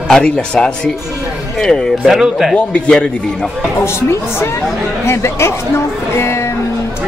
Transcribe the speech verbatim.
a rilassarsi e beh, un buon bicchiere di vino. Auschwitz hebben echt nog um,